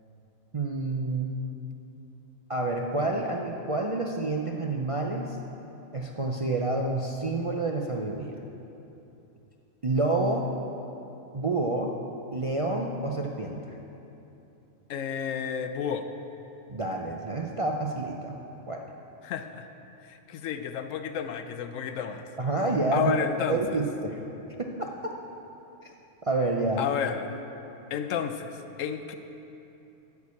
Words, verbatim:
Mm, a ver, ¿cuál, a- ¿cuál de los siguientes animales es considerado un símbolo de la sabiduría? ¿Lobo, búho, león o serpiente? Eh, búho. Dale, esa está facilito. Bueno, Que sí, que sea un poquito más, que sea un poquito más. ajá, A ya, ver, ya lo entonces. dijiste. A ver, A ya. ver, entonces, ¿en